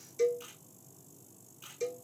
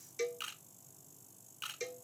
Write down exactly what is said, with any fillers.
(no speech)